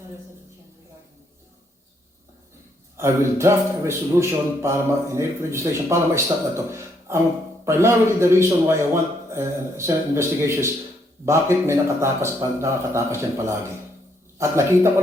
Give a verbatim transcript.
I will draft a resolution para ma legislation para ma-stop na to. Ang primarily the reason why I want uh, Senate investigations, bakit may nakatakas pa, nakakatakas yan palagi. At nakita ko